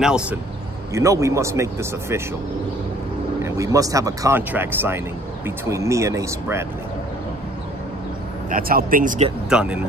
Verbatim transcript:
Nelson, you know we must make this official. And we must have a contract signing between me and Ace Bradley. That's how things get done in